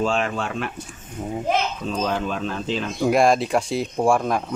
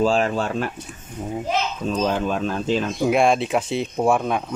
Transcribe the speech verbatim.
Pengeluaran warna, oh. pengeluaran warna nanti nanti. Enggak dikasih pewarna.